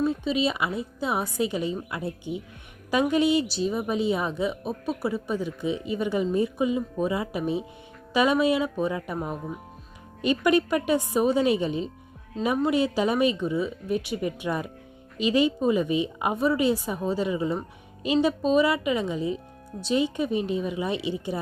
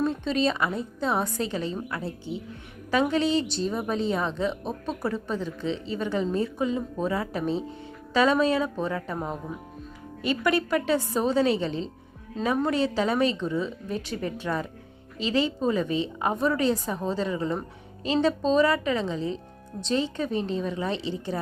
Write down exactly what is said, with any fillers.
பூமிக்குரிய அனைத்து ஆசைகளையும் அடக்கி தங்களையே ஜீவபலியாக ஒப்பு கொடுப்பதற்கு இவர்கள் மேற்கொள்ளும் போராட்டமே தலைமையான போராட்டமாகும். இப்படிப்பட்ட சோதனைகளில் நம்முடைய தலைமை குரு வெற்றி பெற்றார். இதே போலவே அவருடைய சகோதரர்களும் இந்த போராட்டங்களில் ஜெயிக்க வேண்டியவர்களாய் இருக்கிறார்.